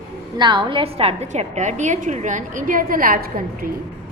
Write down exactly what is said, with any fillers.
Now let's start the chapter. Dear children, India is a large country.